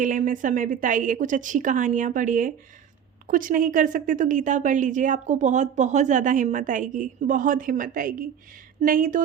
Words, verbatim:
अकेले में समय बिताइए, कुछ अच्छी कहानियाँ पढ़िए। कुछ नहीं कर सकते तो गीता पढ़ लीजिए, आपको बहुत बहुत ज़्यादा हिम्मत आएगी, बहुत हिम्मत आएगी। नहीं तो